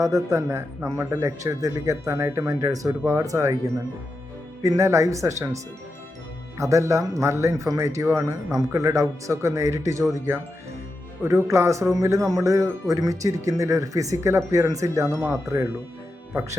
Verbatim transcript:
അത് തന്നെ നമ്മുടെ ലക്ഷ്യത്തിലേക്ക് എത്താനായിട്ട് മെൻറ്റേഴ്സ് ഒരുപാട് സഹായിക്കുന്നുണ്ട്. പിന്നെ ലൈവ് സെഷൻസ്, അതെല്ലാം നല്ല ഇൻഫോർമേറ്റീവാണ്. നമുക്കുള്ള ഡൗട്ട്സൊക്കെ നേരിട്ട് ചോദിക്കാം. ഒരു ക്ലാസ് റൂമിൽ നമ്മൾ ഒരുമിച്ചിരിക്കുന്നില്ല, ഒരു ഫിസിക്കൽ അപ്പിയറൻസ് ഇല്ലയെന്ന് മാത്രമേ ഉള്ളൂ. പക്ഷേ